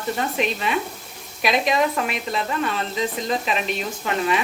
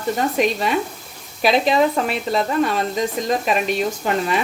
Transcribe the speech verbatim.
தான் செய்வேன். கிடைக்காத சமயத்தில் தான் நான் வந்து சில்வர் கரண்டி யூஸ் பண்ணுவேன்.